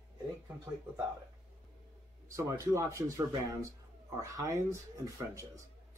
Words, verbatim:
It ain't complete without it. So my two options for bands are Hinds and Frenches.